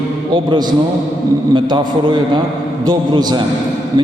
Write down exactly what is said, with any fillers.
образно метафорою, да, добру землю.